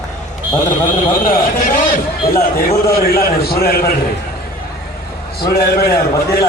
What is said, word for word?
ಬಂದ್ರೆ ಬಂದ್ರೆ ಬಂದ್ರೆ ಇಲ್ಲ ತೆಗೆದವ್ರು ಇಲ್ಲ ನೀವು ಸುಳ್ಳು ಹೇಳ್ಬೇಡ್ರಿ ಸುಳ್ಳು ಹೇಳ್ಬೇಡಿ ಅವ್ರು ಬಂದಿಲ್ಲ